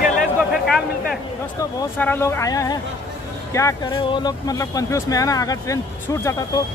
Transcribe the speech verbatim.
Let's go, फिर कल मिलते हैं दोस्तों। बहुत सारा लोग आया है, क्या करे वो लोग मतलब कंफ्यूज में है ना, अगर ट्रेन छूट जाता तो